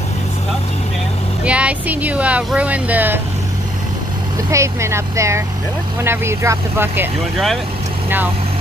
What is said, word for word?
It's touchy, man. Yeah, I seen you uh, ruin the the pavement up there. Really? Whenever you drop the bucket. You want to drive it? No.